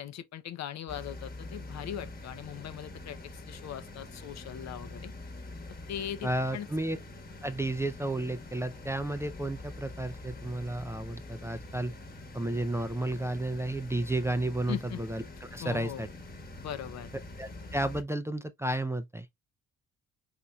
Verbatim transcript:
त्यांची पण ते गाणी वाजवतात. तर ते भारी वाटतं आणि मुंबईमध्ये तर क्रायटेक्सचे शो असतात सोशलला वगैरे. तर ते तिथे अ, पण तुम्ही एक डीजेचा उल्लेख केला. त्यामध्ये कोणत्या प्रकारचे तुम्हाला आवडतात? आजकाल अ, म्हणजे नॉर्मल गाण्यालाही डी-जे गाणी बनवतात बघा लग्न हो, हो. सराईसाठी. बरोबर. तर त्या त्याबद्दल तुमचं काय मत आहे?